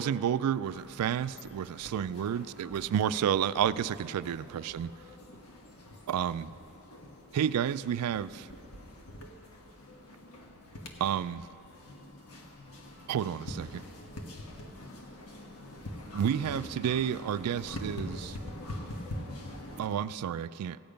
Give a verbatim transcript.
wasn't vulgar, it wasn't fast, it wasn't slurring words. It was more so, I guess I could try to do an impression. Um, hey guys, we have, um, hold on a second. We have today, our guest is, oh, I'm sorry, I can't.